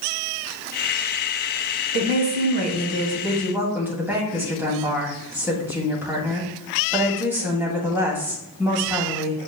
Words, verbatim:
"It may seem late in the day to bid you welcome to the bank, Mister Dunbar," said the junior partner, "but I do so nevertheless, most heartily.